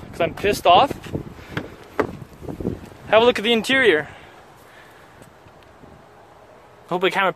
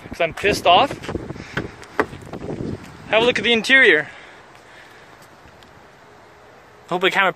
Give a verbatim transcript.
because I'm pissed off. Have a look at the interior. Hope the camera